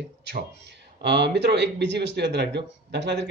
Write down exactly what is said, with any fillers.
छ। મિત્રો એક બીજી વસ્તુ યાદ રાખજો, દાખલા તરીકે